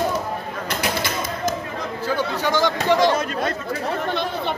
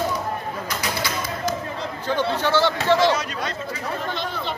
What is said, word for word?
पीछे दो पीछे दो पीछे दो भाई